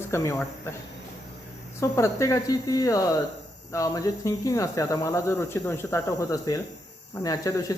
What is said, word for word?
कमी वाटतंय. सो प्रत्येकाची ती म्हणजे थिंकिंग असते. आता मला जर रोजची दोनशे ताटं होत असेल आणि आजच्या दिवशी